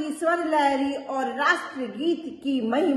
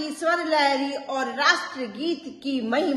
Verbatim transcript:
स्वर लहरी और राष्ट्रगीत की महिमा।